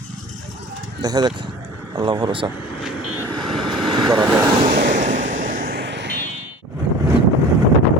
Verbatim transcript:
দেখা যাক, আল্লাহ ভরসা, কি করা যায়।